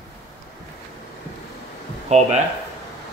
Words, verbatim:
Call back.